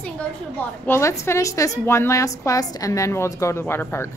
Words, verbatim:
and go to the water park. Well, let's finish this one last quest and then we'll go to the water park.